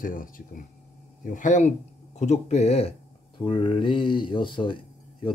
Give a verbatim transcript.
보세요. 지금 화형 고적배에 둘, 이, 여섯,